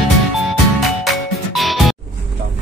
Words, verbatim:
(no speech)